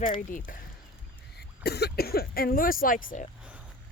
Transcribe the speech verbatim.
very deep. And Lewis likes it.